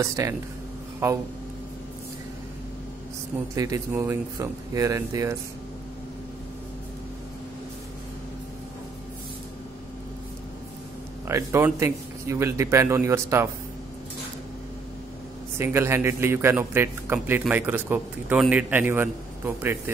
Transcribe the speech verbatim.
understand how smoothly it is moving from here and there. I don't think you will depend on your staff. Single-handedly you can operate complete microscope. You don't need anyone to operate this.